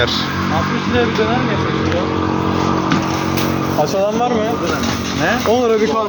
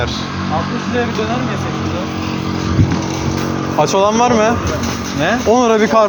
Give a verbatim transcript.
altmış liraya bir döner mesajı. Aç olan var mı? Ne? on lira bir kar.